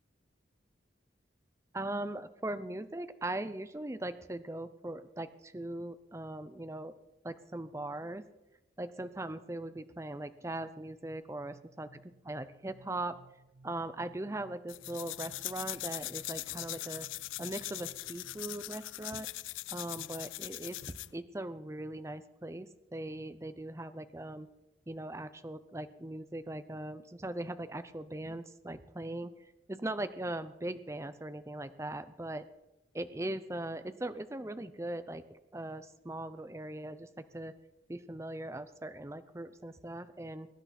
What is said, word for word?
Um, for music, I usually like to go for like to um, you know, like some bars. Like sometimes they would be playing like jazz music or sometimes they could play like hip hop. Um, I do have like this little restaurant that is like kind of like a, a mix of a seafood restaurant. Um, but it, it's it's a really nice place. They they do have like um, you know, actual like music, like um sometimes they have like actual bands like playing. It's not like um, big bands or anything like that, but it is uh it's a it's a really good like uh small little area just like to be familiar of certain like groups and stuff. And